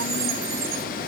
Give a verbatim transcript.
(no speech)